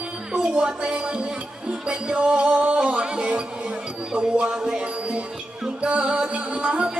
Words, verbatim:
ตัวเต็งเป็นยอดเด็กตัวแก่เกิดมา